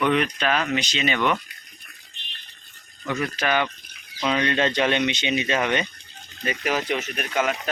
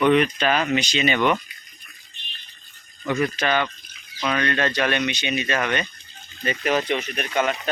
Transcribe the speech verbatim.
ওষুধটা মিশিয়ে নেব। ওষুধটা পনেরো লিটার জলে মিশিয়ে নিতে হবে। দেখতে পাচ্ছি ওষুধের কালারটা